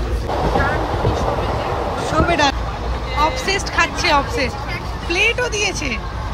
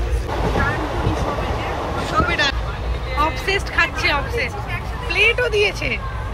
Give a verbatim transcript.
Obsessed খাচ্ছে, obsessed প্লেটও দিয়েছে।